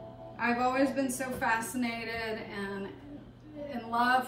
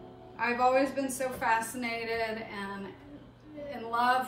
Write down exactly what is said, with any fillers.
I've always been so fascinated and in love